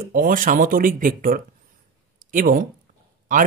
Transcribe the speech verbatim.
অসামতলিক vector এবং আর